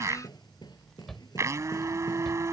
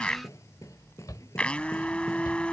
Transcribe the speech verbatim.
(no speech)